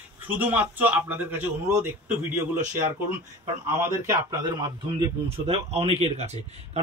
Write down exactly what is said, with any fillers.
শুধুমাত্র আপনাদের কাছে অনুরোধ, একটু ভিডিওগুলো শেয়ার করুন, কারণ আমাদেরকে আপনাদের মাধ্যম দিয়ে পৌঁছতে হয় অনেকের কাছে।